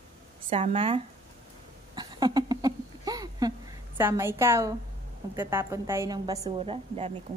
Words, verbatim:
Sama? Sama ikaw. Magtatapon tayo ng basura. Dami kong